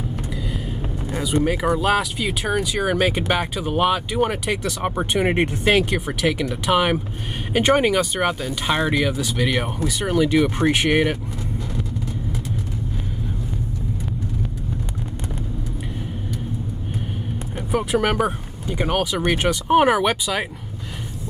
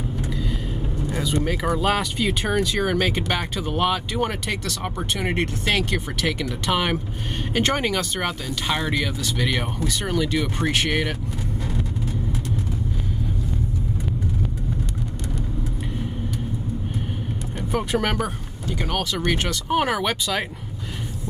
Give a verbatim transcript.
As we make our last few turns here and make it back to the lot, do want to take this opportunity to thank you for taking the time and joining us throughout the entirety of this video. We certainly do appreciate it. And folks, remember, you can also reach us on our website,